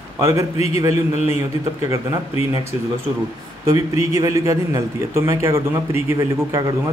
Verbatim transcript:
और अगर प्री की वैल्यू नल नहीं होती तब क्या कर देना, pre next is equals to root. तो अभी प्री की वैल्यू क्या थी, नल थी, तो मैं क्या कर दूंगा, प्री की वैल्यू को क्या कर दूंगा,